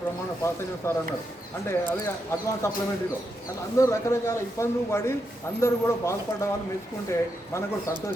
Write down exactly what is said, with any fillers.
బ్రహ్మాండ pass అయిన sir అన్నారు. అంటే అదే అడ్వాన్స్ సప్లిమెంటరీలో అంటే అందరూ రకరకాల ఇబ్బందులు పడి అందరూ కూడా బాగుపడ్డ వాళ్ళు మెచ్చుకుంటే మనకు కూడా సంతోషం.